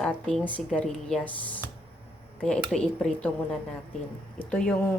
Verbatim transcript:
ating sigarilyas. Kaya ito iprito muna natin. Ito yung